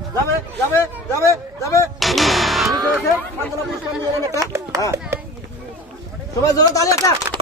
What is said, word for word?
যাবে যাবে যাবে যাবে পাঁচতলা পুরস্কার নিয়ে নেন একটা। হ্যাঁ সবাই জোরে তালি একটা।